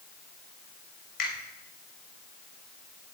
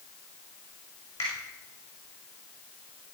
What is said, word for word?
(no speech)